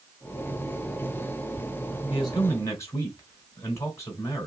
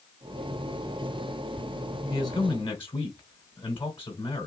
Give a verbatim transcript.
He is coming next week, and talks of marriage.